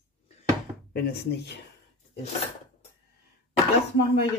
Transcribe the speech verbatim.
wenn es nicht ist. Das machen wir